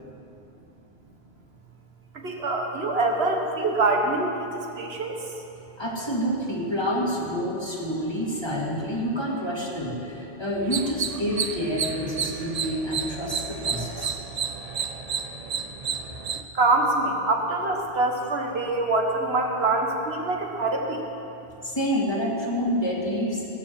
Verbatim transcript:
Do uh, you ever feel gardening teaches patience? Absolutely. Plants grow slowly, silently. You can't rush them. Uh, you just give care consistently and trust the process. It calms me. After a stressful day, watering my plants feel like a therapy. Same, when I prune dead leaves,